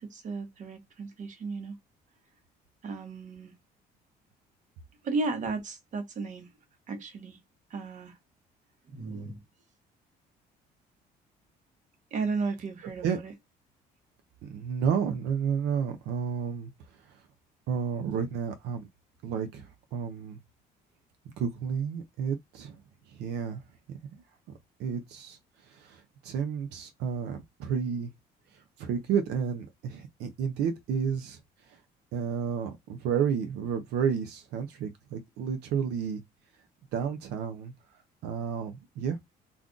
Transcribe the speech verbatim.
It's a correct translation, you know. Um, but yeah, that's that's the name actually. Uh, Mm. I don't know if you've heard Yeah. about it. No, no, no, no. Um. Uh. Right now, I'm like um googling it. Yeah. Yeah. It's it seems uh pretty pretty good, and i- indeed is uh very ve- very centric, like literally downtown. Um. Yeah.